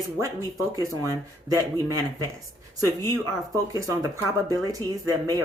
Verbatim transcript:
It's what we focus on that we manifest. So if you are focused on the probabilities that may